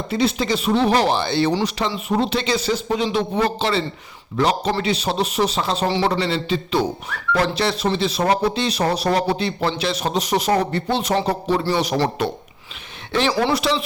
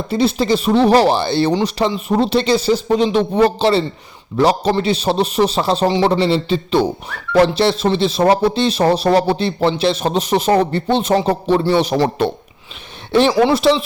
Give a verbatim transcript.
তিরিশ থেকে শুরু হওয়া এই অনুষ্ঠান শুরু থেকে শেষ পর্যন্ত উপভোগ করেন ব্লক কমিটির সদস্য, শাখা সংগঠনের নেতৃত্ব, পঞ্চায়েত সমিতির সভাপতি, সহসভাপতি, পঞ্চায়েত সদস্য সহ বিপুল সংখ্যক কর্মী ও সমর্থক। এই অনুষ্ঠান